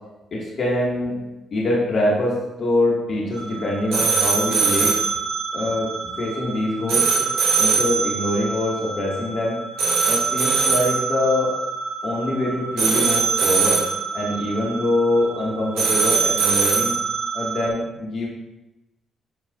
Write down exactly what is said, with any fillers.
It can either trap us or teach us depending on how we relate. Uh, facing these goals instead of ignoring or suppressing them uh, seems like the only way to truly move forward. And even though uncomfortable, acknowledging uh, them give